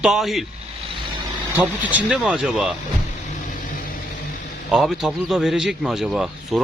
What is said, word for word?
dahil. Taput içinde mi acaba? Abi taputu da verecek mi acaba? Sor